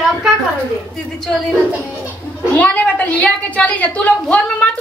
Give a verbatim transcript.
अब का करोगे दीदी? चली ना तने मोने में तो लिया के चली जा। तू लोग भोर में मत